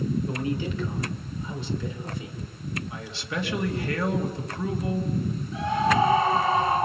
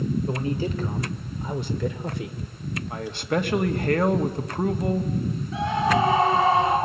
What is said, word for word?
but when he did come, I was a bit huffy. I especially hail with approval